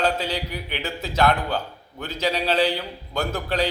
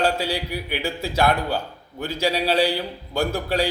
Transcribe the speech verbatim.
ത്തിലേക്ക് എടുത്തു ചാടുക, ഗുരുജനങ്ങളെയും ബന്ധുക്കളെയും